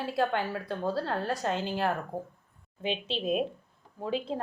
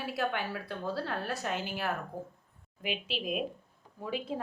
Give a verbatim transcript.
நெல்லிக்காய் பயன்படுத்தும் போது நல்ல ஷைனிங்காக இருக்கும். வெட்டி வேர் முடிக்கு